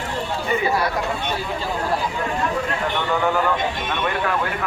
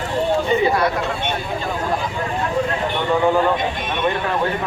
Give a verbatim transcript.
ನಾನು